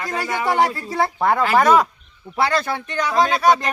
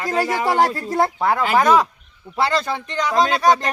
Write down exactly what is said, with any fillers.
લઈ જતો લાય ફિરકી લા પારો પારો ઉપાડો શાંતિ રાખો ને કા